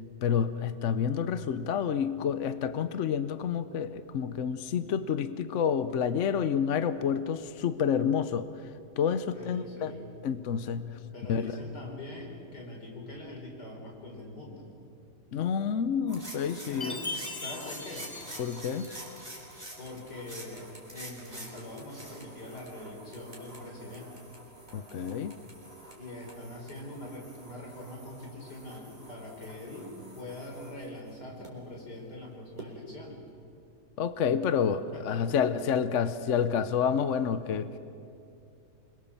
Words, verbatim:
pero está viendo el resultado y co- está construyendo como que, como que un sitio turístico playero y un aeropuerto súper hermoso. Todo eso está en... Sí. Entonces, de Pero verdad. dicen también que Nayib Bukele es el dictador más cruel del mundo. No, ok, sí. ¿Sabes por qué? ¿Por qué? Porque en El Salvador no se permitía la reelección del presidente Ok. y están haciendo una, re- una reforma constitucional para que él pueda relanzarse como presidente en las próximas elecciones. Ok, pero ajá, si Entonces, al, si al cas- si al caso vamos, bueno, que